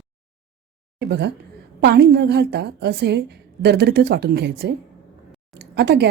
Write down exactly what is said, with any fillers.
हे बघा, पाणी न घालता असे दरदरीतच वाटून घ्यायचे. आता गॅस